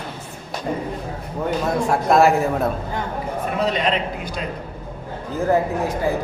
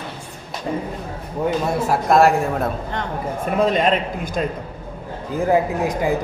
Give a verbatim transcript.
Movie ಮಾತ್ರ ಸಕ್ಕತ್ತಾಗಿದೆ madam. ಸಿನಿಮಾದಲ್ಲಿ ಯಾರು ಆ್ಯಕ್ಟಿಂಗ್ ಇಷ್ಟ ಆಯಿತು? ಹೀರೋ ಆ್ಯಕ್ಟಿಂಗ್ ಇಷ್ಟ ಆಯಿತು.